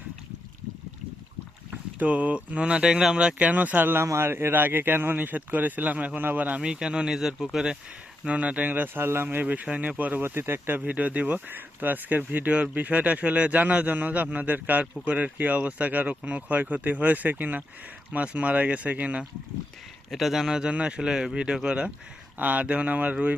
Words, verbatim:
তো নোনা ট্যাংরা আমরা কেন ছাড়লাম আর এর আগে কেন নিষেধ করেছিলাম, এখন আবার আমি কেন নিজের পুকুরে নোনা ট্যাংরা ছাড়লাম এই বিষয় নিয়ে পরবর্তীতে একটা ভিডিও দিব। তো আজকের ভিডিওর বিষয়টা আসলে জানার জন্য যে আপনাদের কার পুকুরের কী অবস্থা, কারো কোনো ক্ষয়ক্ষতি হয়েছে কিনা, মাছ মারা গেছে কিনা, এটা জানার জন্য আসলে ভিডিও করা। আর দেখুন আমার রুই